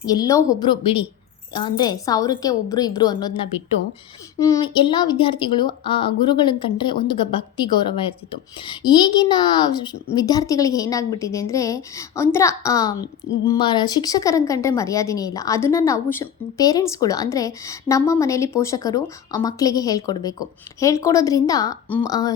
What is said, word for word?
ಎಲ್ಲೋ ಒಬ್ಬರು ಬಿಡಿ, ಅಂದರೆ ಸಾವಿರಕ್ಕೆ ಒಬ್ಬರು ಇಬ್ಬರು ಅನ್ನೋದನ್ನ ಬಿಟ್ಟು ಎಲ್ಲ ವಿದ್ಯಾರ್ಥಿಗಳು ಆ ಗುರುಗಳನ್ನ ಕಂಡ್ರೆ ಒಂದು ಗ ಭಕ್ತಿ ಗೌರವ ಇರ್ತಿತ್ತು. ಈಗಿನ ವಿದ್ಯಾರ್ಥಿಗಳಿಗೆ ಏನಾಗ್ಬಿಟ್ಟಿದೆ ಅಂದರೆ ಒಂಥರ ಮ ಶಿಕ್ಷಕರನ್ನ ಕಂಡ್ರೆ ಮರ್ಯಾದೆನೇ ಇಲ್ಲ. ಅದನ್ನು ನಾವು ಶ್ ಪೇರೆಂಟ್ಸ್ಗಳು ಅಂದರೆ ನಮ್ಮ ಮನೆಯಲ್ಲಿ ಪೋಷಕರು ಮಕ್ಕಳಿಗೆ ಹೇಳ್ಕೊಡ್ಬೇಕು. ಹೇಳ್ಕೊಡೋದ್ರಿಂದ